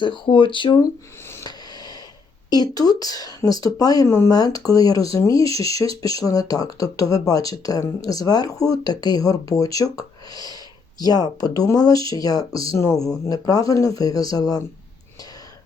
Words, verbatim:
хочу. І тут наступає момент, коли я розумію, що щось пішло не так. Тобто ви бачите зверху такий горбочок. Я подумала, що я знову неправильно вив'язала